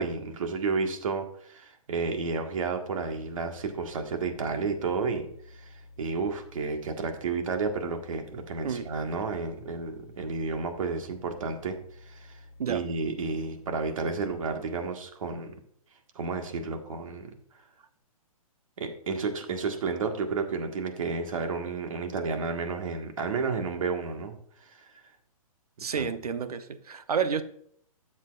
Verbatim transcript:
incluso yo he visto eh, y he ojeado por ahí las circunstancias de Italia y todo, y, y uff, qué, qué atractivo Italia, pero lo que, lo que Mm, mencionas, ¿no? El, el- el idioma pues es importante ya. y, y para evitar ese lugar, digamos, con, ¿cómo decirlo? Con, eh, en su, ex- en su esplendor, yo creo que uno tiene que saber un, un italiano al menos en, al menos en un B uno, ¿no? Sí, Entonces, entiendo que sí. A ver, yo